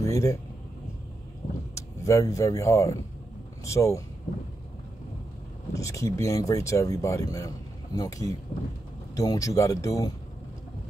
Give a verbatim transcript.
Read it. Very, very hard. So, just keep being great to everybody, man. You know, keep doing what you got to do.